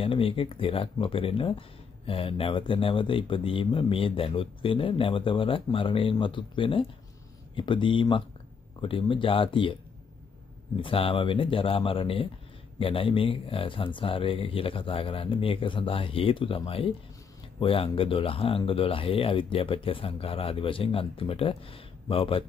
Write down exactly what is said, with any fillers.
يعني මේක තෙරක් නොපෙරෙන නැවත නැවත ඉපදීම මේ දැනුත් වෙන නැවතවරක් මරණයෙන් මතුත් වෙන ඉපදීමක් කොටින්ම ජාතිය නිසාම වෙන ජරා මරණය ගැනයි මේ සංසාරය කියලා කතා කරන්නේ. මේක සඳහා හේතු තමයි ඔය අංග දොළහ අංග දොළහේ අවිද්‍යාව පත්‍ය සංඛාර ආදි වශයෙන් අන්තිමට භවපත්‍ය